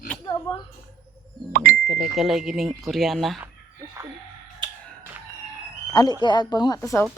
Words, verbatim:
Kalay-kalay gining Koreana. Ali kay agpangwa ta sa auto.